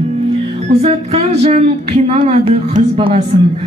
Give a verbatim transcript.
Ұзатқан жан қиналады қыз баласын.